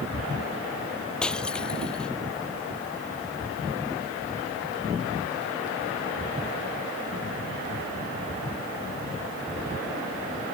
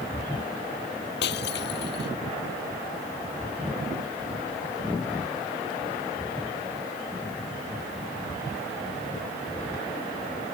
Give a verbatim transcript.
(no speech)